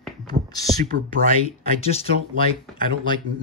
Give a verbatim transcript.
super bright. I just don't like, I don't like